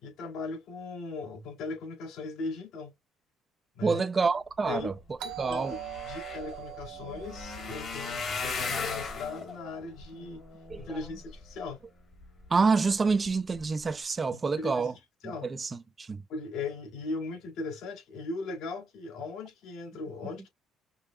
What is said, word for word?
E trabalho com, com telecomunicações desde então, né? Pô, legal, cara. Pô, legal. De telecomunicações, eu estou na área de inteligência artificial. Ah, justamente de inteligência artificial. Pô, legal. Artificial. Interessante. E, e o muito interessante, e o legal que onde que entra, onde que